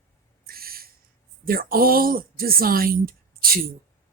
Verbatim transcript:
They're all designed to